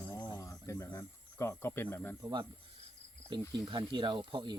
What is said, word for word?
อ๋อเป็นแบบนั้นก็ก็เป็นแบบนั้นเพราะว่าเป็นกิ่งพันธุ์ที่เราเพาะเอง